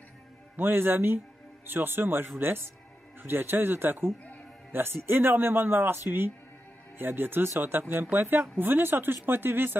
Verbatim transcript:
Bon les amis, sur ce, moi je vous laisse. Je vous dis à ciao les otaku. Merci énormément de m'avoir suivi. Et à bientôt sur otaku game point F R. Vous venez sur twitch point T V, ça